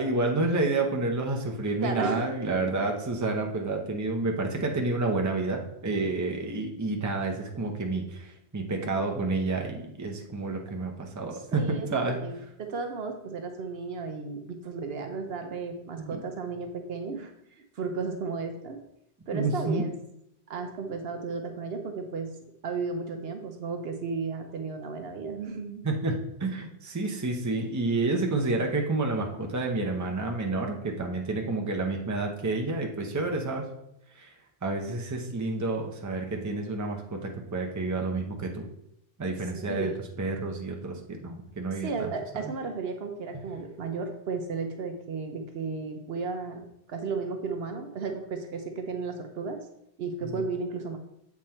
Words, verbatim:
Igual no es la idea ponerlos a sufrir ni Claro. nada. La verdad, Susana, pues ha tenido, me parece que ha tenido una buena vida. Eh, y, y nada, ese es como que mi, mi pecado con ella y es como lo que me ha pasado, Sí, está ¿sabes? bien. De todos modos, pues eras un niño y, y pues lo ideal no es darle mascotas a un niño pequeño por cosas como estas. Pero está Ujú. bien, has compensado tu deuda con ella porque pues ha vivido mucho tiempo, supongo que sí ha tenido una buena vida. Sí, sí, sí. Y ella se considera que es como la mascota de mi hermana menor, que también tiene como que la misma edad que ella. Y pues chévere, ¿sabes? A veces es lindo saber que tienes una mascota que puede que viva lo mismo que tú. A diferencia de tus Sí, perros y otros que no, que no sí, viven a, tanto, a ¿sabes? eso me refería como que era como mayor, pues el hecho de que, de que cuida casi lo mismo que un humano, es algo pues, que sí que tienen las tortugas y que pueden vivir incluso más.